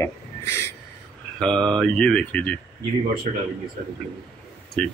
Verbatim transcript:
हाँ ये देखिए जी, ये भी वर्सेटाइल है सर।